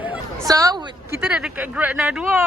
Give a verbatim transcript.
So, kita dah dekat Grad Nadwa.